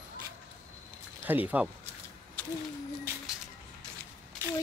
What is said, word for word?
开理发不？